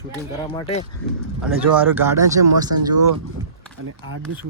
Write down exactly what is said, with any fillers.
Shooting કરવા માટે. અને જો આ ગાર્ડન છે મસ્ત, અને જો અને આજનું